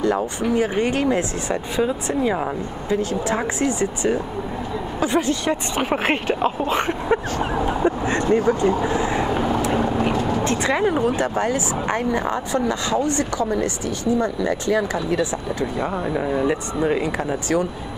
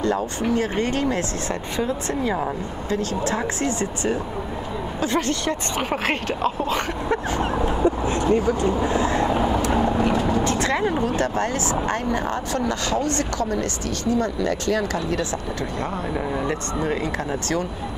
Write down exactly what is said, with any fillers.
laufen mir regelmäßig seit vierzehn Jahren, wenn ich im Taxi sitze und wenn ich jetzt drüber rede auch. Nee, wirklich. Die Tränen runter, weil es eine Art von Nachhausekommen ist, die ich niemandem erklären kann. Jeder sagt natürlich, ja, in der letzten Reinkarnation.